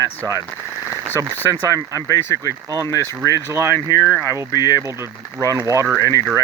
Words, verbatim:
that side. So since I'm, I'm basically on this ridge line here, I will be able to run water any direction